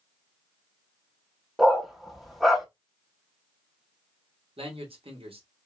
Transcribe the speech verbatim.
Lanyard's fingers